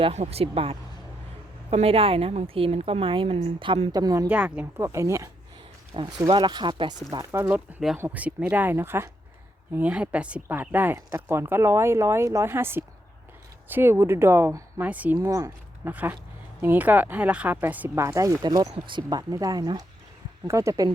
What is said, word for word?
เหลือหกสิบบาทก็ไม่ได้นะบางทีมันก็ไม้มันทำจำนวนยากอย่างพวกไอเนี้ยถือว่าราคาแปดสิบบาทก็ลดเหลือหกสิบไม่ได้นะคะอย่างเงี้ยให้แปดสิบบาทได้แต่ก่อนก็ร้อยร้อยร้อยห้าสิบชื่อวูดดอลไม้สีม่วงนะคะอย่างนี้ก็ให้ราคาแปดสิบบาทได้อยู่แต่ลดหกสิบบาทไม่ได้เนาะมันก็จะเป็น